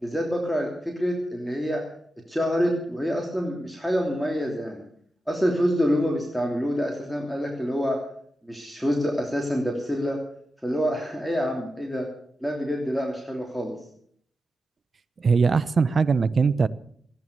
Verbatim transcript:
بالذات باكره فكرة اللي هي اتشهرت وهي أصلا مش حاجة مميزة يعني. أصلا الفستق اللي هما بيستعملوه ده أساسا قالك اللي هو مش فستق أساسا، ده بسلة. فاللي هو إيه يا عم إيه ده؟ لا بجد لا، مش حلو خالص. هي احسن حاجه انك انت